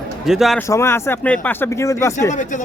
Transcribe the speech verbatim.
যেহেতু আর সময় আছে, আপনি এই পাঁচটা বিক্রি করতে পারছেন।